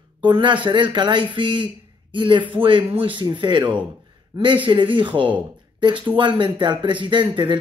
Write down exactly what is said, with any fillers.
con Nasser el-Khelaifi y le fue muy sincero. Messi le dijo textualmente al presidente del